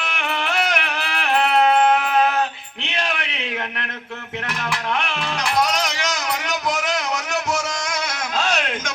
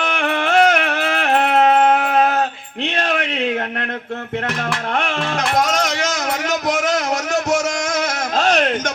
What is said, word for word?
நீலாவதி கண்ணனுக்கும் பிறந்தவரா வருத போற வருத போற